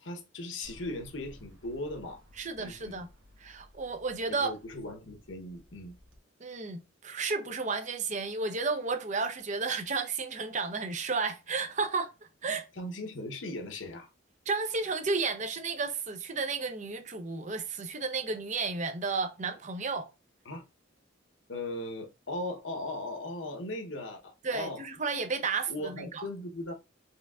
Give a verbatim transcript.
它就是喜剧的元素也挺多的嘛。是的，是的，我我觉得，就不是完全悬疑。嗯。嗯，是不是完全嫌疑？我觉得我主要是觉得张新成长得很帅，张新成是演的谁啊？张新成就演的是那个死去的那个女主，呃，死去的那个女演员的男朋友。啊，呃，哦哦哦哦哦，那个啊，对，就哦，是后来也被打死的我还那个。真不知道。